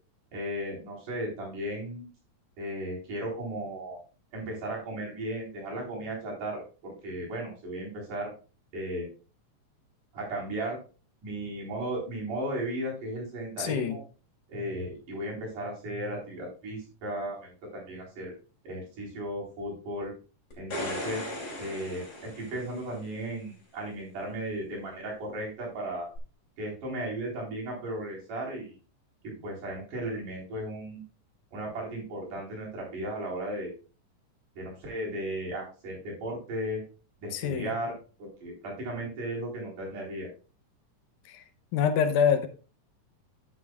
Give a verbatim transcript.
Eh, no sé, también eh, quiero como empezar a comer bien, dejar la comida chatarra, porque bueno, si voy a empezar eh, a cambiar mi modo, mi modo de vida, que es el Sí, sedentarismo, eh, y voy a empezar a hacer actividad física, me gusta también hacer ejercicio, fútbol. Entonces, eh, estoy pensando también en alimentarme de, de manera correcta para que esto me ayude también a progresar y, y pues sabemos que el alimento es un, una parte importante de nuestras vidas a la hora de, de, no sé, de hacer deporte, de sí, estudiar, porque prácticamente es lo que nos da energía. no es verdad.